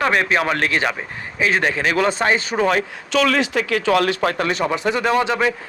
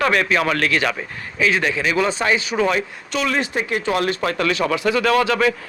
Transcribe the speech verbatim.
সপ্তাহ ব্যাপী আমার লেগে যাবে। এই যে দেখেন এগুলো সাইজ শুরু হয় চল্লিশ থেকে চুয়াল্লিশ পঁয়তাল্লিশ ওভার সাইজও দেওয়া যাবে,